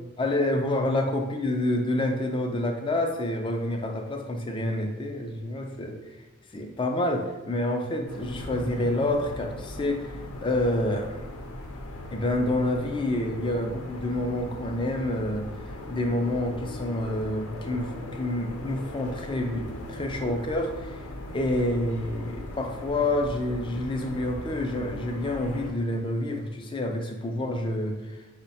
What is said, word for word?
aller voir la copie de, de l'intello de la classe et revenir à ta place comme si rien n'était. Tu vois, c'est, c'est pas mal. Mais en fait, je choisirais l'autre car tu sais, euh, eh ben, dans la vie, il y a beaucoup de moments qu'on aime, euh, des moments qui sont, euh, qui nous, qui nous font très, très chaud au cœur. Et parfois, je, je les oublie un peu. je- J'ai bien envie de les revivre. Tu sais, avec ce pouvoir, je,